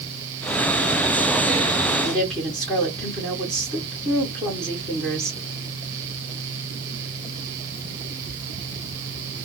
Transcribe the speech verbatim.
The impudent Scarlet Pimpernel would slip through clumsy fingers.